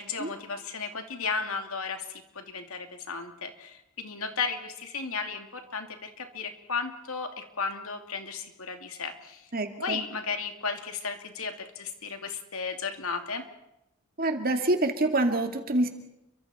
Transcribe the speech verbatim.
leggevo Mh. motivazione quotidiana, allora sì, può diventare pesante. Quindi notare questi segnali è importante per capire quanto e quando prendersi cura di sé. Ecco. Vuoi magari qualche strategia per gestire queste giornate? Guarda, sì, perché io quando tutto mi